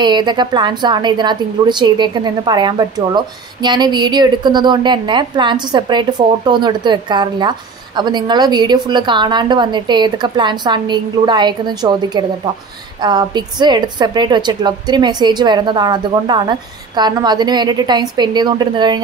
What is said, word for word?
ഏതൊക്കെ പ്ലാന്റ്സ് ആണ് ഇതിനകത്ത് ഇൻക്ലൂഡ് ചെയ്തേക്കുന്നതെന്ന് പറയാൻ പറ്റുള്ളൂ. ഞാൻ വീഡിയോ എടുക്കുന്നത് കൊണ്ട് തന്നെ പ്ലാന്റ്സ് സെപ്പറേറ്റ് ഫോട്ടോ ഒന്നും എടുത്ത് വെക്കാറില്ല. അപ്പോൾ നിങ്ങൾ വീഡിയോ ഫുള്ള് കാണാണ്ട് വന്നിട്ട് ഏതൊക്കെ പ്ലാന്റ്സ് ആണ് ഇൻക്ലൂഡ് ആയേക്കുന്നതെന്ന് ചോദിക്കരുത് കേട്ടോ. പിക്സ് എടുത്ത് സെപ്പറേറ്റ് വെച്ചിട്ടില്ല. ഒത്തിരി മെസ്സേജ് വരുന്നതാണ്, അതുകൊണ്ടാണ്. കാരണം അതിന് വേണ്ടിയിട്ട് ടൈം സ്പെൻഡ് ചെയ്തുകൊണ്ടിരുന്നു കഴിഞ്ഞാൽ